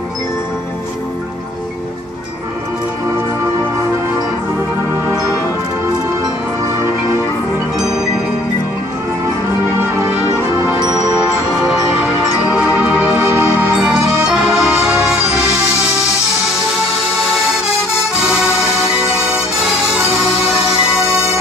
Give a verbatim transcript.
(no speech)